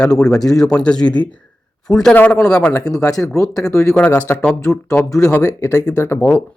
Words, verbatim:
চালু করি বা জিরো জিরো পঞ্চাশ যদি দিই, ফুলটা নেওয়াটা কোনো ব্যাপার না, কিন্তু গাছের গ্রোথটাকে তৈরি করা, গাছটা টপ জু টপ জুড়ে হবে, এটাই কিন্তু একটা বড়